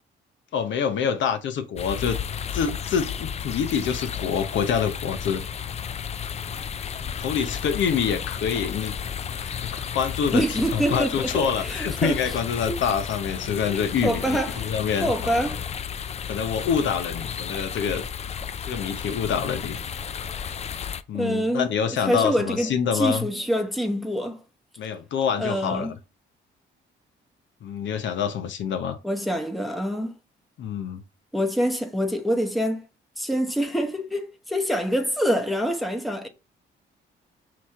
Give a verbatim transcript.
哦，没有没有大，就是国，就字字谜底就是国国家的国字，口里吃个玉米也可以。你关注的地方关注错了，不应该关注在大上面，是看这玉米好吧，上面。好吧，可能我误导了你，我那个这个这个谜题误导了你。嗯，那嗯，你有想还是到什么我这个技术新的吗？需要进步啊。没有，多玩就好了。嗯，嗯，你有想到什么新的吗？我想一个啊，嗯，我先想，我得我得先先先先想一个字，然后想一想